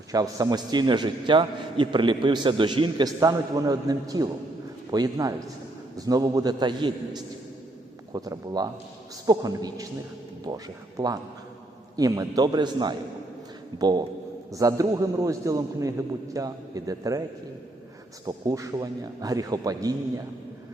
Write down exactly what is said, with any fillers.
почав самостійне життя і приліпився до жінки, стануть вони одним тілом, поєднаються. Знову буде та єдність, котра була в споконвічних Божих планах. І ми добре знаємо, бо за другим розділом книги «Буття» іде третє – спокушування, гріхопадіння,